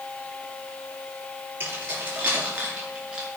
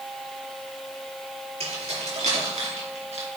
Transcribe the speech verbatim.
(no speech)